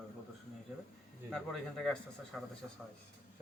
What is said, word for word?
প্রদর্শনী হিসেবে। তারপর এখান থেকে আস্তে আস্তে সারা দেশে ছড়াইছে।